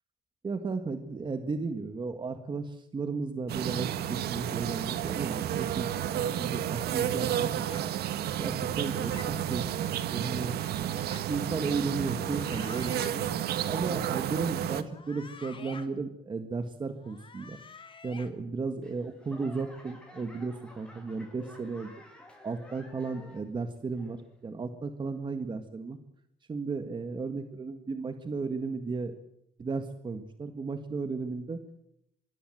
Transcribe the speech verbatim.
Ya kanka, e, dediğin gibi böyle o arkadaşlarımızla böyle vakit geçirmek, eğlenmek, değil mi? Sosyal bir aktivite yapmak gerçekten e, çok keyifli. E, hani insan eğleniyor, keyif alıyor, öyle söyleyeyim. Ama e, benim daha çok böyle problemlerim e, dersler konusunda. Yani biraz e, okulda uzattım, e, biliyorsun kankam. Yani beş sene oldu. Alttan kalan e, derslerim var. Yani alttan kalan hangi derslerim var? Şimdi e, örnek veriyorum, bir makine öğrenimi diye bir ders koymuşlar. Bu makine öğreniminde